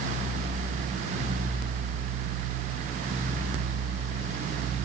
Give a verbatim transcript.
(no speech)